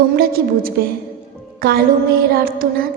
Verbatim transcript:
তোমরা কি বুঝবে কালো মেয়ের আর্তনাদ?